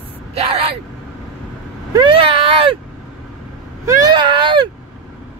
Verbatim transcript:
scary.